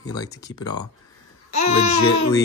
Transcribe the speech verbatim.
You like to keep it all legitly